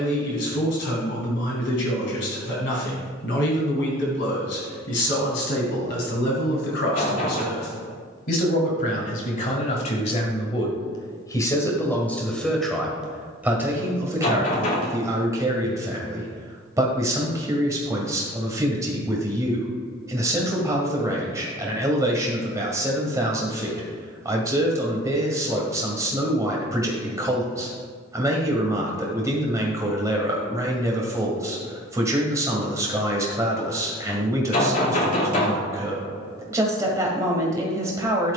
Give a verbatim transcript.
It is forced home on the mind of the geologist that nothing, not even the wind that blows, is so unstable as the level of the crust of this earth. Mister Robert Brown has been kind enough to examine the wood. He says it belongs to the fir tribe, partaking of the character of the Araucarian family, but with some curious points of affinity with the yew. In the central part of the range, at an elevation of about seven thousand feet, I observed on the bare slope some snow-white projecting columns. I may here remark that within the main Cordillera rain never falls, for during the summer the sky is cloudless, and in winter snowstorms do not occur. Just at that moment in his power